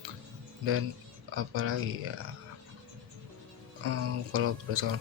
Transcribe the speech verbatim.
Dan apalagi ya, um, kalau berdasarkan